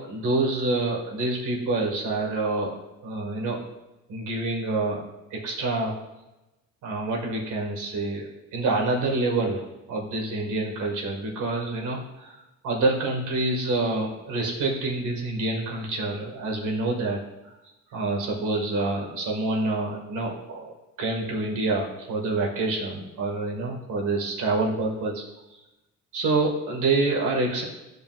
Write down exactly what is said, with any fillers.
those uh, these peoples are uh, uh, you know giving uh, extra uh, what we can say in the another level of this Indian culture, because you know other countries uh, respecting this Indian culture, as we know that uh, suppose uh, someone uh, you know came to India for the vacation or you know for this travel purpose, so they are ex-